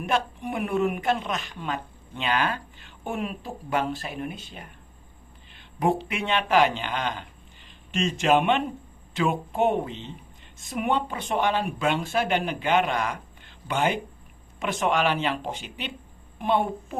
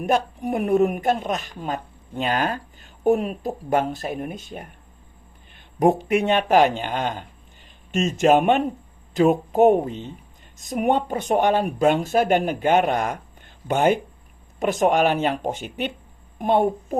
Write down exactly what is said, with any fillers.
hendak menurunkan rahmatnya untuk bangsa Indonesia. Bukti nyatanya, di zaman Jokowi, semua persoalan bangsa dan negara, baik persoalan yang positif maupun